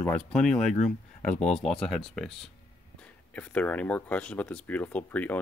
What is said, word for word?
provides plenty of legroom as well as lots of headspace. If there are any more questions about this beautiful pre-owned